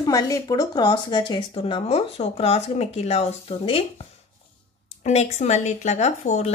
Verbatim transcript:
మళ్ళీ ఇప్పుడు క్రాస్గా చేస్తున్నాము. సో క్రాస్గా మీకు ఇలా వస్తుంది. నెక్స్ట్ మళ్ళీ ఇట్లాగా ఫోర్